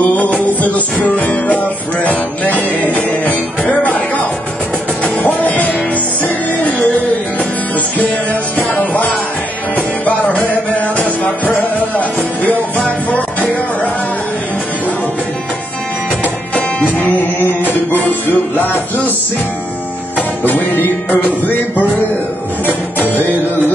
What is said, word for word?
Oh, for the spirit of friendly. Everybody go. What a big city. The skin is kind of white. By the red man, that's my brother. We'll fight for a right. Mmm, the birds look like the sea. The way the earth they breathe. They